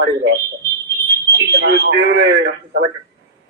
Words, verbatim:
ಮಾಡಿದ್ರು ಅಷ್ಟೇ.